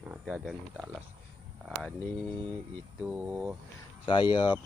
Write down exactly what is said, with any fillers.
Ha, dia ada ni tak last. Ha, ni itu saya